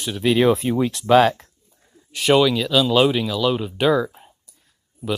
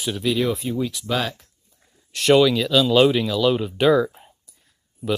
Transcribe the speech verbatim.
posted a video a few weeks back showing it unloading a load of dirt, but